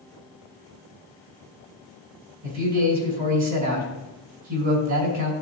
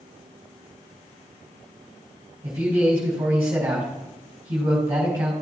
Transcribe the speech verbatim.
A few days before he set out, he wrote that account